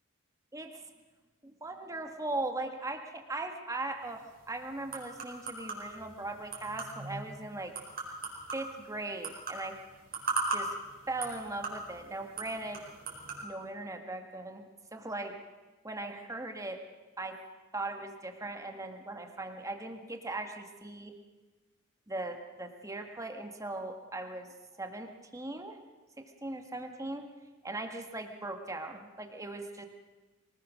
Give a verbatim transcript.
It's wonderful. Like I can't. I've I oh, I remember listening to the original Broadway cast when I was in like fifth grade, and I just fell in love with it. Now, granted, no internet back then, so like when I heard it, I thought it was different, and then when I finally, I didn't get to actually see the the theater play until I was seventeen, sixteen or seventeen, and I just like broke down. Like it was just